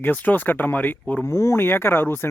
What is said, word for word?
guest house கட்டுற மாதிரி ஒரு மூணு ஏக்கர் அறுபது சென்ட்